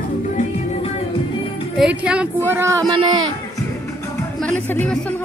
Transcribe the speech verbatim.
एठी हम पुअर माने माने सेलिब्रेशन